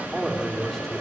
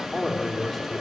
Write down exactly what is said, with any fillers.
All of it was too.